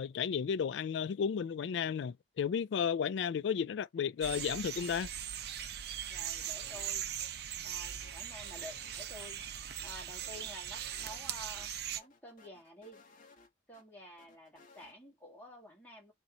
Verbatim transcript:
trải nghiệm cái đồ ăn thức uống bên Quảng Nam nè. Thì không biết Quảng Nam thì có gì nó đặc biệt về ẩm thực không ta? Rồi để tôi à, Quảng Nam mà được để tôi à, đầu tiên là nấu nấu uh, món cơm gà đi. Cơm gà là đặc sản của Quảng Nam